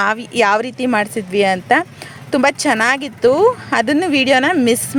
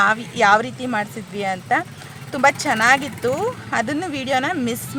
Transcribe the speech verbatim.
ಯಾವ ಯಾವ ರೀತಿ ಮಾಡಿಸಿದ್ವಿ ಅಂತ. ತುಂಬ ಚೆನ್ನಾಗಿತ್ತು. ಅದನ್ನು ವಿಡಿಯೋನ ಮಿಸ್